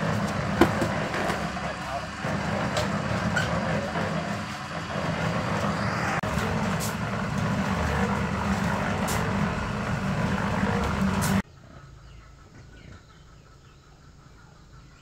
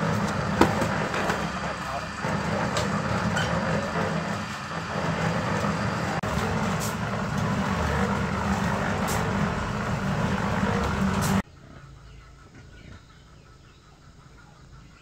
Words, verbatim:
(no speech)